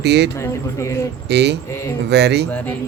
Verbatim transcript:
forty-eight A very